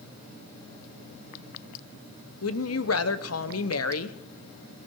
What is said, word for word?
Wouldn't you rather call me Mary?